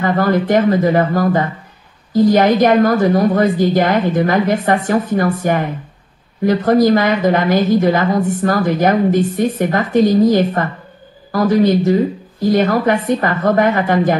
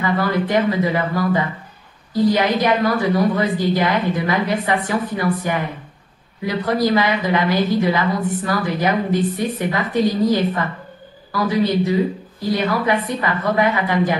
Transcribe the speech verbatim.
avant le terme de leur mandat. Il y a également de nombreuses guéguerres et de malversations financières. Le premier maire de la mairie de l'arrondissement de Yaoundé six est Barthélémy Effa. En deux mille deux, il est remplacé par Robert Atangana.